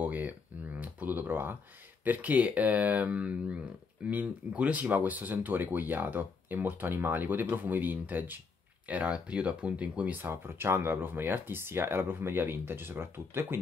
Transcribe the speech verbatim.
che mh, ho potuto provare, perché ehm, mi incuriosiva questo sentore cuoiato e molto animalico dei profumi vintage. Era il periodo appunto in cui mi stavo approcciando alla profumeria artistica e alla profumeria vintage soprattutto, e quindi